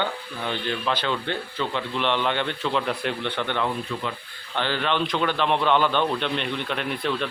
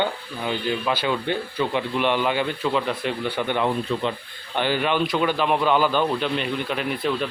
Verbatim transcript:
ওই যে বাসায় উঠবে, চৌকাটগুলো লাগাবে, চৌকাট আছে এগুলোর সাথে রাউন্ড চৌকাট, আর রাউন্ড চৌকাটের দাম আবার আলাদা, ওটা মেহগুনি কাঠের নিচে, ওটা